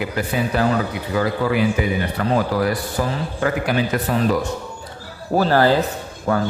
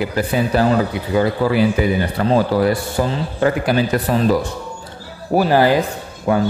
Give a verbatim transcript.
que presenta un rectificador de corriente de nuestra moto es, son prácticamente son dos. Una es cuando